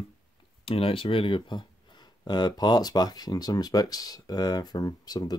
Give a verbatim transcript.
you know, it's a really good uh, parts back in some respects uh, from some of the